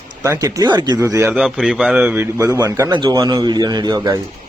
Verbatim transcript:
તને કેટલી વાર કીધું છે યાર, તો આ ફ્રી ફાયર બધું બંધ કર ને જોવાનું વિડીયો વિડીયો ગાઈ.